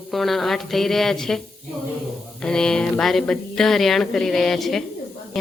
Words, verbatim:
પોણા આઠ થઈ રહ્યા છે અને બારે બધા રેણ કરી રહ્યા છે।